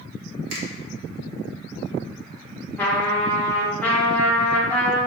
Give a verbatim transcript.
(no speech)